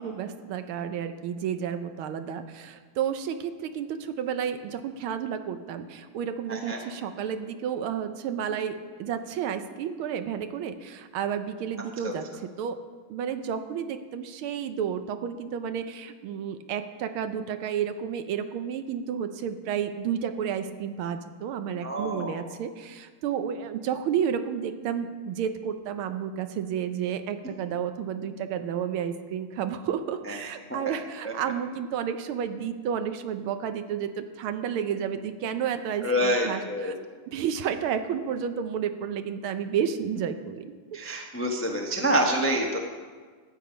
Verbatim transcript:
ব্যস্ততার কারণে আরকি যে যার মতো আলাদা। তো সেক্ষেত্রে কিন্তু ছোটবেলায় যখন খেলাধুলা করতাম, ঐরকম দেখা হ্যাঁ, যাচ্ছে সকালের দিকেও আ হচ্ছে মালাই যাচ্ছে আইসক্রিম করে, ভ্যানে করে, আবার বিকেলের আচ্ছা, দিকেও আচ্ছা। যাচ্ছে। তো মানে যখনই দেখতাম সেই দৌড়, তখন কিন্তু মানে উম ৳এক টাকা ৳দুই টাকা এরকমই এরকমই কিন্তু হচ্ছে প্রায় দুই টা করে আইসক্রিম পাওয়া যেত। আমার এখনো মনে ও! আছে। তো ওই আ যখনই ওরকম দেখতাম জেদ করতাম আম্মুর কাছে যেয়ে, যে ৳এক টাকা দাও অথবা ৳দুই টাকা দাও আমি আইসক্রিম খাবো। হ্যাঁ, আর হ্যাঁ, আচ্ছা। আম্মু কিন্তু অনেক সময় দিত, অনেক সময় বকা দিত যে, "তোর ঠান্ডা লেগে যাবে। তুই কেন এত আইসক্রিম রাইট, খাস?" রাইট। বিষয়টা এখন পর্যন্ত মনে পড়লে কিন্তু আমি বেশ এনজয় করি। বুঝতে পেরেছি। না আসলে এটা